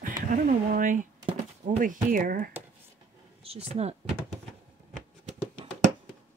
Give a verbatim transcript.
I don't know why over here it's just not